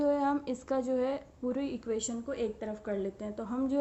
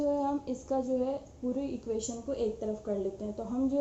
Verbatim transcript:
जो है हम इसका जो है पूरी इक्वेशन को एक तरफ कर लेते हैं। तो हम जो